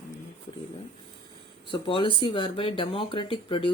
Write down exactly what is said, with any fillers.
புரியல. So policy whereby democratic produce